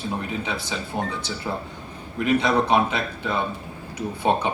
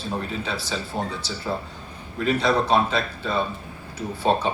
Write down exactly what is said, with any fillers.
You know, we didn't have cell phones, et cetera. We didn't have a contact um, to for